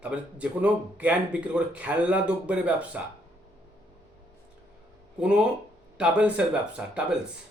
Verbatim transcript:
তারপরে যে কোনো জ্ঞান বিক্রি করে, খেলনা দ্রব্যের ব্যবসা, কোনো ট্রাভেলসের ব্যবসা, ট্রাভেলস